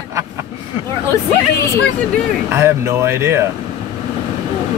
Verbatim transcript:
Or O C D. What is this person doing? I have no idea.